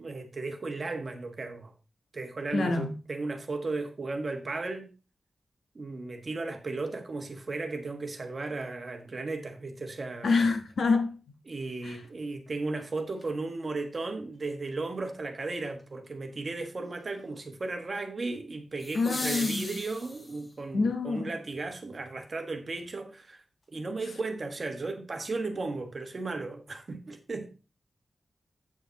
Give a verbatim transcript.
eh, te dejo el alma en lo que hago. Te dejo el alma. Yo Claro. tengo una foto de jugando al pádel, me tiro a las pelotas como si fuera que tengo que salvar a- al planeta, ¿viste? O sea, y, y tengo una foto con un moretón desde el hombro hasta la cadera, porque me tiré de forma tal como si fuera rugby y pegué contra el Ay, vidrio con, con un no. latigazo, arrastrando el pecho, y no me di cuenta. O sea, yo pasión le pongo, pero soy malo.